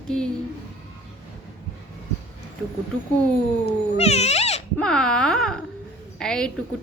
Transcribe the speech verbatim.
কি টুকু টুকু মা এই টুকু